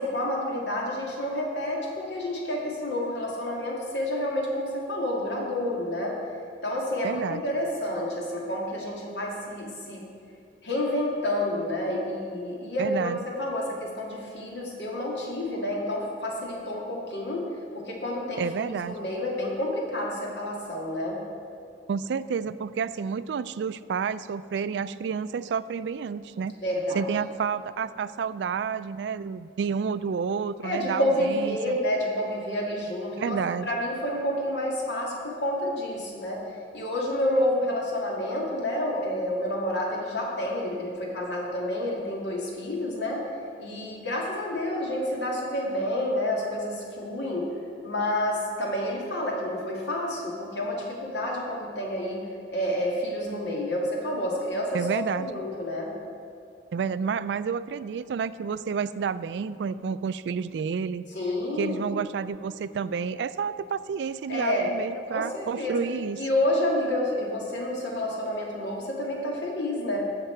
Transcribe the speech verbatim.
Com a maturidade, a gente não repete porque a gente quer que esse novo relacionamento seja realmente como você falou, duradouro, né? Então, assim, é muito Verdade. interessante, assim, como que a gente vai se, se reinventando, né? E, e é como Verdade. você falou, essa questão de filhos, eu não tive, né? Então, facilitou um pouquinho, porque quando tem É filhos no verdade. meio é bem complicado a separação, né? Com certeza, porque assim, muito antes dos pais sofrerem, as crianças sofrem bem antes, né? Sentem a Verdade. falta, a, a saudade, né, de um ou do outro, É, né, da de ausência. conviver, né, de conviver ali junto. Então, assim, Verdade. pra mim foi um pouquinho mais fácil por conta disso, né? E hoje o meu novo relacionamento, né, o é, o meu namorado, ele já tem, ele ele foi casado também, ele tem dois filhos, né? E graças a Deus a gente se dá super bem, né, as coisas fluem, mas também ele fala que não foi fácil, porque é uma dificuldade quando tem aí, é é, filhos no meio. É o que você falou, as crianças É sofrem verdade. muito, né? É verdade, ma mas eu acredito, né, que você vai se dar bem com com com os filhos dele, que eles vão Sim. gostar de você também. É só ter paciência e diálogo mesmo É, com para certeza. construir E isso. hoje, amiga, você no seu relacionamento novo, você também tá feliz, né?